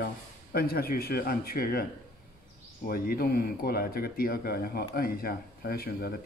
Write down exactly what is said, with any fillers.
按下去是按确认，我移动过来这个第二个，然后按一下，它就选择了